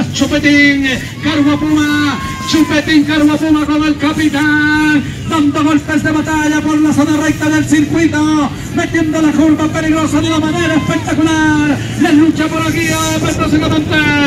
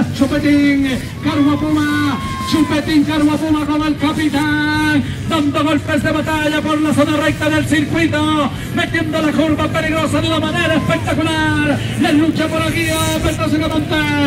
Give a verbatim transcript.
Chupeting Karwapuma, Chupeting Karwapuma con el capitán, dando golpes de batalla por la zona recta del circuito, metiendo la curva peligrosa de una manera espectacular. La lucha por aquí, a